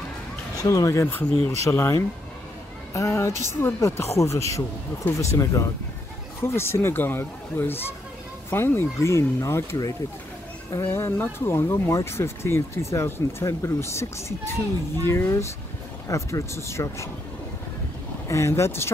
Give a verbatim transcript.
Shalom again from Yerushalayim. Uh, just a little bit about the Churva Shul, the Churva Synagogue. The Churva Synagogue was finally re-inaugurated uh, not too long ago, March fifteenth, two thousand ten, but it was sixty-two years after its destruction. And that destruction